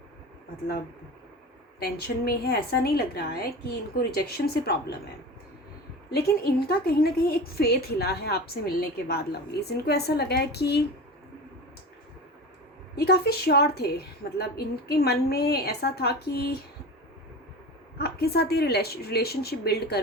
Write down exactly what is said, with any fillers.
मतलब टेंशन में है, ऐसा नहीं लग रहा है कि इनको रिजेक्शन से प्रॉब्लम है, लेकिन इनका कहीं ना कहीं एक फेथ हिला है आपसे मिलने के बाद लवलीज़। इनको ऐसा लगा है कि ये काफ़ी श्योर थे, मतलब इनके मन में ऐसा था कि आपके साथ ये रिलेशनशिप बिल्ड कर